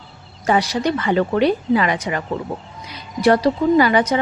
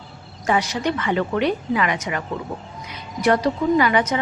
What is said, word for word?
তার সাথে ভালো করে নাড়াচাড়া করব। যতক্ষণ নাড়াচাড়া